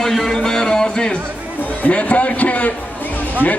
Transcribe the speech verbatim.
Yorulmaya razıyız. Yeter ki